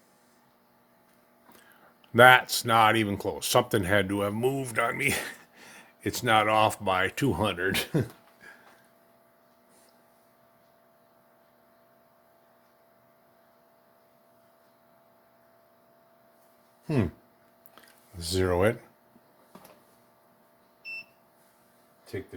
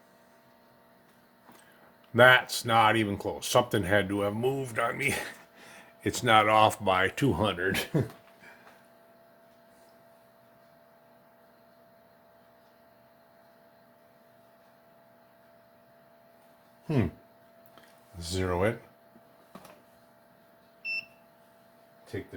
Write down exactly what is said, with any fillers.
That's not even close. Something had to have moved on me. It's not off by two hundred. hmm. Zero it. Take the